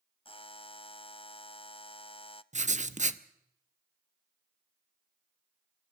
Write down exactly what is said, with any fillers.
(no speech)